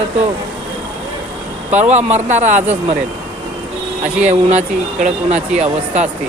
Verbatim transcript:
तो परवा मरणारा आजच मरेल अशी उन्हाची कडक उन्हाची अवस्था असते.